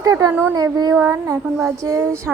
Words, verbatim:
tata নুন everyone, এখন বাজে